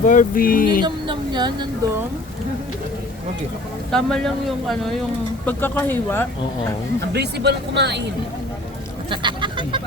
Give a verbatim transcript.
Barbie. Ang ninamnam niya nandun. Okay. Tama lang yung ano, yung pagkakahiwa. Oo. Ang bilis ba lang kumain?